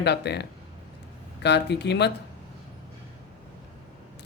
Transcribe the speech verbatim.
आते हैं। कार की कीमत